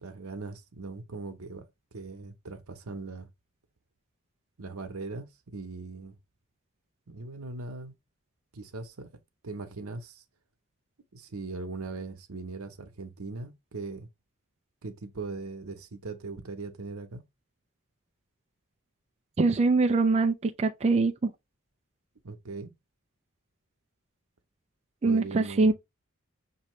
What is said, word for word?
las ganas, ¿no? Como que, va- que traspasan la- las barreras y, y bueno, nada, quizás eh, te imaginas si alguna vez vinieras a Argentina, ¿qué, qué tipo de, de cita te gustaría tener acá? Yo soy muy romántica, te digo. Ok, Me fascina. podríamos.